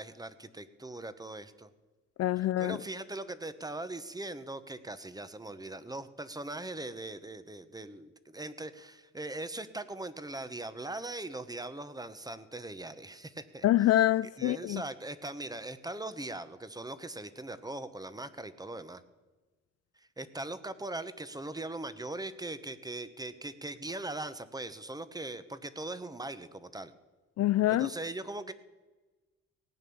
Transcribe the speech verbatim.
la arquitectura, todo esto. Pero Ajá. fíjate lo que te estaba diciendo, que casi ya se me olvida. Los personajes de, de, de, de- del- entre, eh, eso está como entre la Diablada y los Diablos Danzantes de Yare. Ajá, sí. Exacto, está, mira, están los diablos, que son los que se visten de rojo con la máscara y todo lo demás. Están los caporales, que son los diablos mayores que, que, que, que, que, que guían la danza, pues, esos son los que, porque todo es un baile como tal. Ajá. Entonces ellos como que